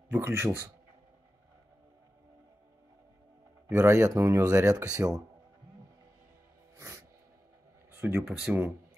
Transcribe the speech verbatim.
Выключился. Вероятно, у него зарядка села. Судя по всему.